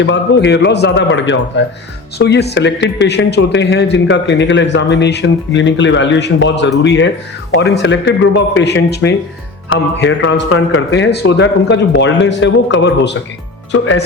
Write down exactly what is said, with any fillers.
के बाद वो हेयर लॉस ज़्यादा बढ़ गया होता है। सो so, ये सिलेक्टेड पेशेंट्स होते हैं जिनका क्लिनिकल एग्जामिनेशन, क्लिनिकल इवैल्यूएशन बहुत ज़रूरी है, और इन सिलेक्टेड ग्रुप ऑफ पेशेंट्स में हम हेयर ट्रांसप्लांट करते हैं सो दैट उनका जो बॉल्डनेस है वो कवर हो सके। सो so,